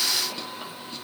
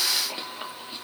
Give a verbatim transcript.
(no speech)